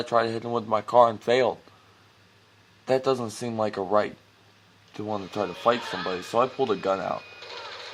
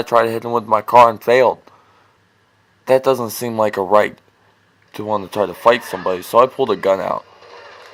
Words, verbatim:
I tried to hit him with my car and failed. That doesn't seem like a right to want to try to fight somebody, so I pulled a gun out.